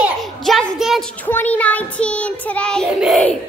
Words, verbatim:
Just Dance twenty nineteen today. Give me.